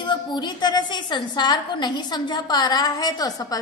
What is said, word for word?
वह पूरी तरह से संसार को नहीं समझा पा रहा है तो असफल